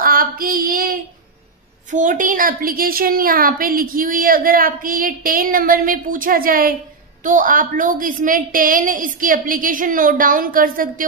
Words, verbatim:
आपके ये चौदह एप्लीकेशन यहाँ पे लिखी हुई है, अगर आपके ये दस नंबर में पूछा जाए तो आप लोग इसमें दस इसकी एप्लीकेशन नोट डाउन कर सकते हो।